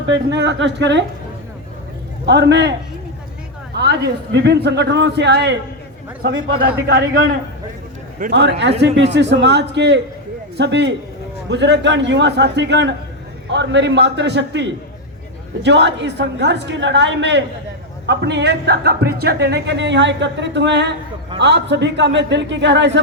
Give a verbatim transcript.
बैठने का कष्ट करें। और मैं आज विभिन्न संगठनों से आए सभी पदाधिकारीगण और एस सी बी सी समाज के सभी बुजुर्गगण, युवा साथीगण और मेरी मातृशक्ति जो आज इस संघर्ष की लड़ाई में अपनी एकता का परिचय देने के लिए यहाँ एकत्रित हुए हैं, आप सभी का मैं दिल की गहराई से